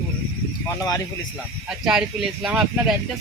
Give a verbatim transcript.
আমার নাম আরিফুল ইসলাম। আচ্ছা আরিফুল ইসলাম, আপনার অ্যাড্রেস?